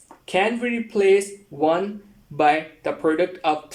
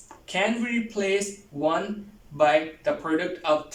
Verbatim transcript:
Can we replace one by the product of